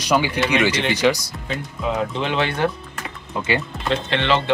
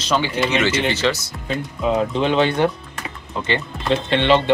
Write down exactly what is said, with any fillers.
সঙ্গে কি কি রয়েছে features? Dual visor, okay, with ইনলক